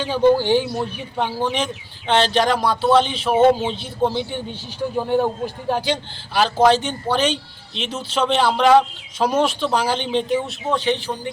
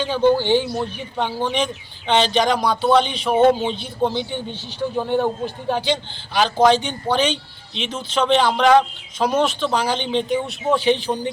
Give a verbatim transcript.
এবং এই মসজিদ প্রাঙ্গণের যারা মাতোয়ালি সহ মসজিদ কমিটির বিশিষ্ট জনেরা উপস্থিত আছেন। আর কয়েকদিন পরেই ঈদ উৎসবে আমরা সমস্ত বাঙালি মেতে উঠব। সেই সন্ধি